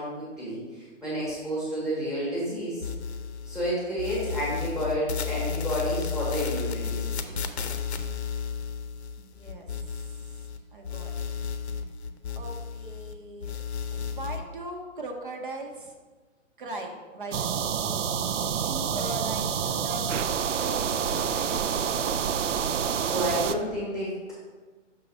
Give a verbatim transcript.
quickly when exposed to the real disease. So it creates antibodies, antibodies for the immunity. Yes, I got it. Okay. Why do crocodiles cry? Why? Uh, like, So I don't think they